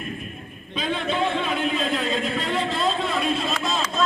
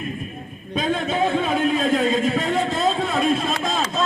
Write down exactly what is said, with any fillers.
पहले दो खिलाड़ी लिए जाएंगे जी, पहले दो खिलाड़ी शाबाश।